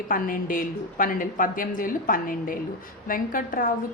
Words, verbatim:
పన్నెండేళ్ళు పన్నెండేళ్ళు పద్దెనిమిది ఏళ్ళు పన్నెండేళ్ళు. వెంకట్రావు